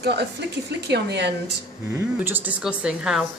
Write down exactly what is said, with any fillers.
Got a flicky flicky on the end. Mm. We were just discussing how